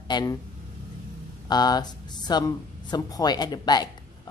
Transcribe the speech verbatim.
and uh, some some point at the back